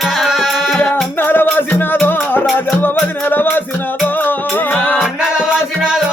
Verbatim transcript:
అన్నల వాసినాదో రాజవ్వ వదినల వాసినాదో